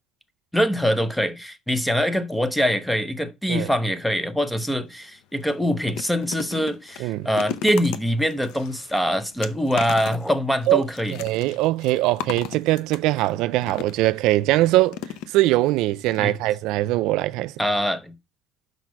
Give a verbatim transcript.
任何都可以。你想要一个国家也可以，一个地嗯方也可以，或者是一个物品，甚至是嗯呃电影里面的东西啊、人物啊、动漫都可以。，OK OK OK，这个这个好，这个好，我觉得可以。这样说是由你先来嗯开始，还是我来开始？啊、